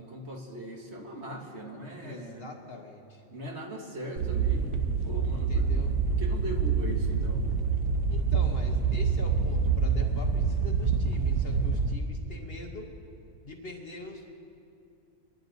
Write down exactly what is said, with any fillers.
Como posso dizer, isso é uma máfia, não é? Exatamente. Não é nada certo ali. Pô, mano, entendeu? Por que não derruba isso então? Então, mas esse é o ponto. Para derrubar precisa dos times. Só que os times têm medo de perder os,